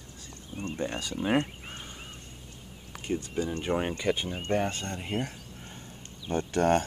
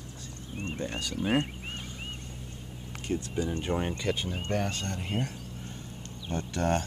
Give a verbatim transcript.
See a little bass in there. Kids been enjoying catching a bass out of here, but uh,